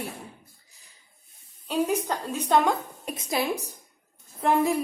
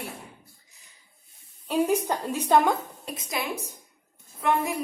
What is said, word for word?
In this, the stomach extends from the